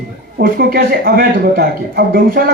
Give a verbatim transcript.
उसको कैसे अवैध बता के अब गौशाला